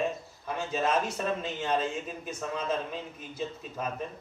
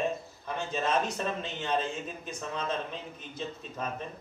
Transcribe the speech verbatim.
हमें जरा भी शर्म नहीं आ रही है कि इनके समाधर में इनकी इज्जत की खातिर